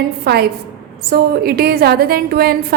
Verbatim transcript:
and five. So it is other than two and five.